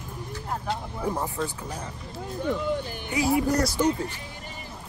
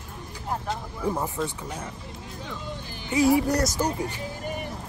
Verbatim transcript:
This is my first collab. He, he being stupid.